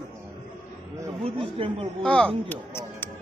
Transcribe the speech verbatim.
부디스 템플 보고